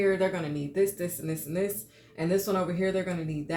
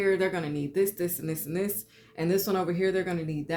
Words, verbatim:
here, they're going to need this, this, and this, and this. And this one over here, they're going to need that.